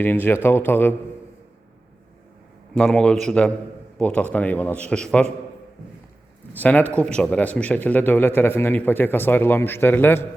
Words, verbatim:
Birinci yataq otağı. Normal ölçüdə bu otaqdan eyvana çıxış var. Sənəd kupçadır. Rəsmi şəkildə dövlət tərəfindən ipotekası ayrılan müştərilər